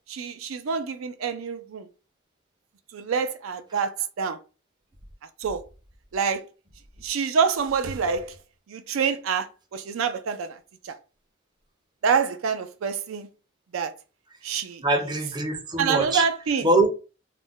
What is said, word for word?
she she's not giving any room to let her guards down at all. Like sh- she's just somebody like you train her, but she's not better than her teacher. That's the kind of person that she Agree, is. agree is too And much. another thing, But